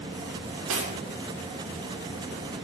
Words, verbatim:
(no speech)